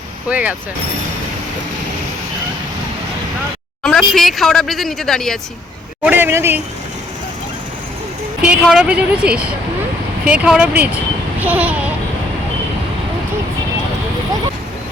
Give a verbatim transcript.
হয়ে গেছে। আমরা ফেক হাওড়া ব্রিজের নিচে দাঁড়িয়ে আছি। পড়ে যাবি না দি? ফেক হাওড়া ব্রিজে উঠেছিস? Fake Howrah bridge